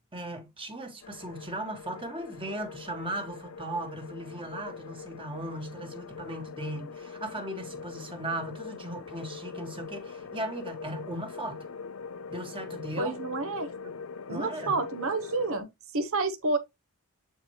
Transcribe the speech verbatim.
É, tinha, tipo assim, tirar uma foto era um evento, chamava o fotógrafo, ele vinha lá de não sei da onde, trazia o equipamento dele, a família se posicionava, tudo de roupinha chique, não sei o quê. E, amiga, era uma foto. Deu certo, deu. Pois não é? Não Uma era. foto, imagina. Se saísse com